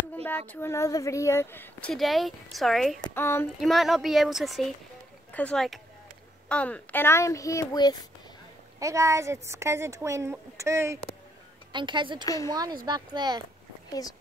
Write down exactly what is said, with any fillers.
Welcome back to another video. Today, sorry, um, you might not be able to see, cause like, um, and I am here with, hey guys, it's Keza Twin two, and Keza Twin one is back there. He's